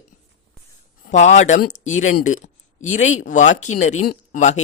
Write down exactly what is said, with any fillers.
பாடம் இரண்டு. இறை வாக்கினரின் வகை.